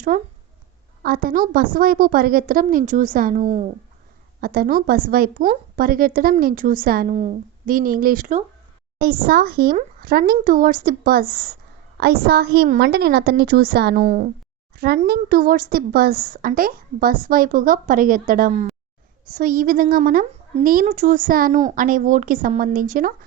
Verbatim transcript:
అతను బస్ వైపు పరిగెత్తడం నేను చూశాను. అతను బస్ వైపు పరిగెత్తడం నేను చూశాను. దీని ఇంగ్లీష్లో I saw him running towards the bus. I saw him అంటే నేను అతన్ని చూశాను. రన్నింగ్ టువర్డ్స్ ది బస్ అంటే బస్ వైపుగా పరిగెత్తడం. సో ఈ విధంగా మనం నేను చూశాను అనే వర్డ్కి సంబంధించిన